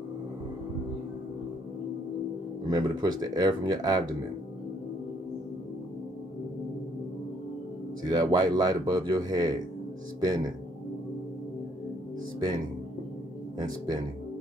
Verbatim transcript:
Remember to push the air from your abdomen. See that white light above your head, spinning, spinning, and spinning.